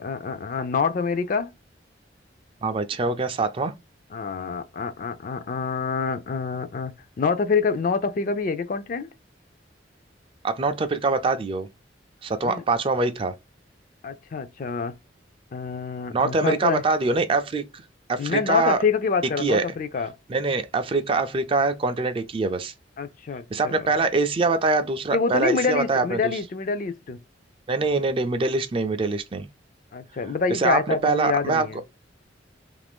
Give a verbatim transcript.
अ, अ, अ, north America. हाँ भाई, छह हो गया, सातवां। अ, अ, अ, अ, अ, अ, अ, नॉर्थ अफ्रीका, नॉर्थ अफ्रीका भी है क्या कॉन्टिनेंट? आप नॉर्थ अफ्रीका बता दियो। सतवां, नहीं। पांचवा वही था। अच्छा अच्छा। अ, नॉर्थ अच्छा अमेरिका अच्छा। बता दियो, नहीं अफ्रीक मैं अफ्रीका नॉर्थ अफ्रीका की बात कर एक रहा ही हूँ, है। North Africa. नहीं नहीं, अफ्रीका अफ्रीका है, कॉन्टिनेंट एक ही है बस। अच्छा जैसे अच्छा। आपने पहला एशिया बताया, दूसरा ये वो तो पहला नहीं, मिडल एशिया ईस्ट, बताया आपने मिडल दूस ईस्ट, मिडल ईस्ट। नहीं नहीं नहीं नहीं, मिडिल ईस्ट नहीं, मिडिल ईस्ट नहीं। अच्छा बताइए, जैसे क्या है इसका, आपने मुझे पहला, याद मैं नहीं है। आपको